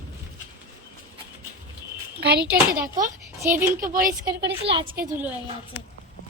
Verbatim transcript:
গাড়িটাকে দেখো, সেদিনকে পরিষ্কার করেছিল, আজকে ধুলো হয়ে গেছে।